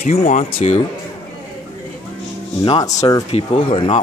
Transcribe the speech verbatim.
If you want to not serve people who are not